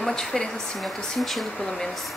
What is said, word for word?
uma diferença assim, eu tô sentindo pelo menos.